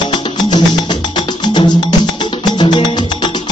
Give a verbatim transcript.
(no speech)